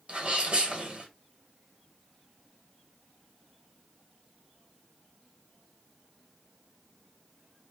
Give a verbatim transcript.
(no speech)